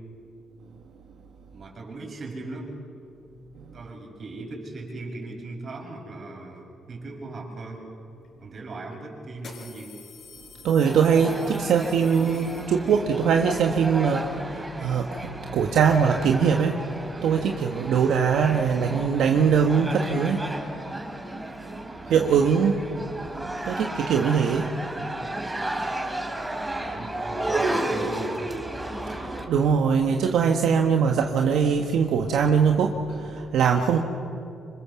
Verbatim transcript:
Mà tao cũng ít xem phim lắm. Tao chỉ thích xem phim kiểu như trinh thám hoặc là nghiên cứu khoa học thôi. Còn thể loại ông thích phim con gì? Tôi tôi hay thích xem phim Trung Quốc thì tôi hay thích xem phim uh, cổ trang hoặc là kiếm hiệp ấy. Tôi thích kiểu đấu đá này, đánh đánh đấm các thứ ấy. Hiệu ứng. Tôi thích cái kiểu như thế. Đúng rồi, ngày trước tôi hay xem nhưng mà dạo gần đây phim cổ trang bên Trung Quốc làm không